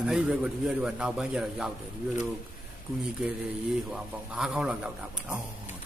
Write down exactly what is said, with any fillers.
အဲ့ဒီဘက်ကိုတပည့်တော်ကနောက်ပိုင်းကျတော့ရောက်တယ်တပည့်တော်ကူညီကြတယ်ရေးဟိုအောင်ပေါ့ငါးခေါက်လောက်ရောက်တာပေါ့နော်